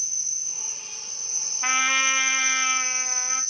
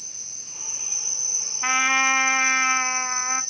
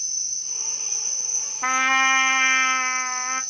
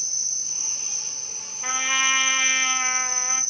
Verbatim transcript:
(no speech)